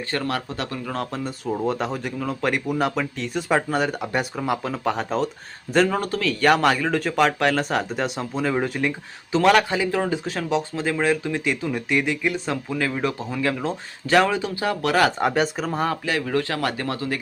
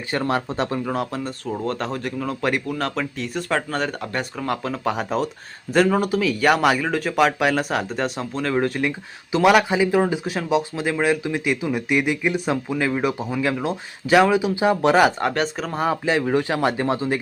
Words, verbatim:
Lecture मार्फत आपण मित्रांनो आपण सोडवत आहोत, जे की मित्रांनो परिपूर्ण आपण टीसीएस पॅटर्न आधारित अभ्यासक्रम आपण पाहत आहोत। जर मित्रांनो तुम्ही या मागील व्हिडिओचे पार्ट पाहिले नसाल तर त्या संपूर्ण व्हिडिओची लिंक तुम्हाला खाली मित्रांनो डिस्क्रिप्शन बॉक्समध्ये मिळेल, तुम्ही तेथून ते देखील संपूर्ण व्हिडिओ पाहून घ्या मित्रांनो, ज्यामुळे तुमचा बराच अभ्यासक्रम हा आपल्या व्हिडिओच्या माध्यमातून